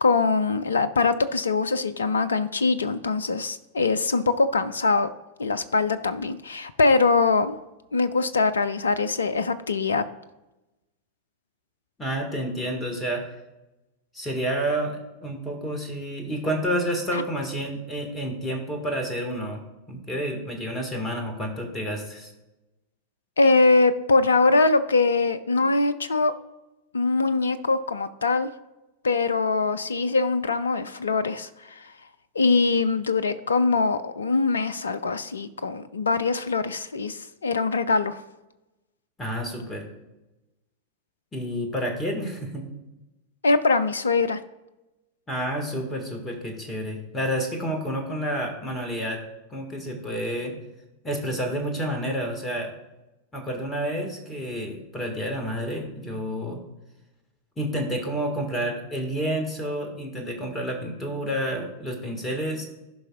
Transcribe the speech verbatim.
con el aparato que se usa se llama ganchillo, entonces es un poco cansado y la espalda también, pero me gusta realizar ese, esa actividad. Ah, te entiendo, o sea, sería un poco sí. ¿Y cuánto has gastado como así en, en- en tiempo para hacer uno? ¿Qué me lleva unas semanas o cuánto te gastas? Eh, por ahora lo que no he hecho un muñeco como tal, pero sí hice un ramo de flores y duré como un mes, algo así, con varias flores y s- era un regalo. Ah, súper. ¿Y para quién? Era para mi suegra. Ah, súper, súper, qué chévere. La verdad es que como que uno con la manualidad como que se puede expresar de muchas maneras. O sea, me acuerdo una vez que para el Día de la Madre yo intenté como comprar el lienzo, intenté comprar la pintura, los pinceles